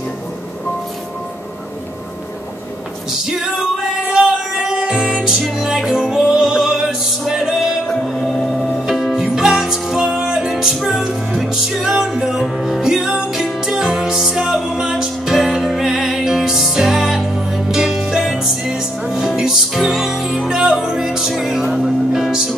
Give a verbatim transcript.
You wear your religion like a war sweater. You ask for the truth, but you know you can do so much better. And you sat on your fences, you scream no retreat. So